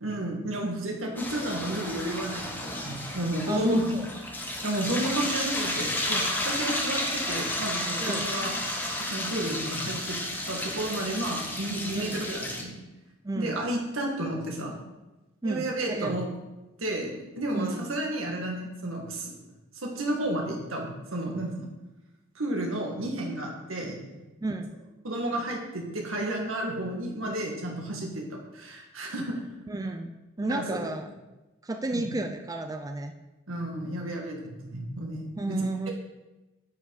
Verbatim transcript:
응, 그냥 일단 끝자잖아. 어, 그냥 소소한で、あ、行ったと思ってさ、やべやべと思って、でもさすがにあれだね、そのそっちの方まで行ったわ。そのなんつうの、プールのに辺があって、うん、子供が入ってって階段がある方にまでちゃんと走っていった。うん、なんか勝手に行くよね、体がね。うん、やべやべだってね。もうね、別に